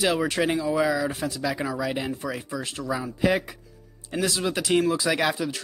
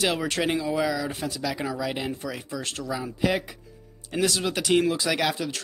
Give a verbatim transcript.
Still, we're trading away our defensive back and our right end for a first round pick. And this is what the team looks like after the